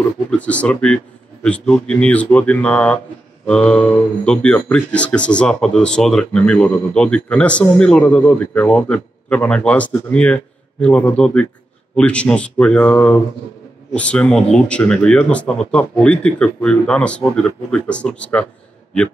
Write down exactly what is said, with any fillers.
u Republici Srbiji već dugi niz godina dobija pritiske sa zapada da se odrekne Milorada Dodika. Ne samo Milorada Dodika, jer ovde treba naglasiti da nije Milorad Dodik ličnost koja u svemu odlučuje, nego jednostavno ta politika koju danas vodi Republika Srpska je